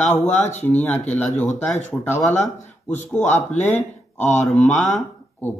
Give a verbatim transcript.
हुआ चीनिया केला जो होता है छोटा वाला, उसको आप लें और माँ को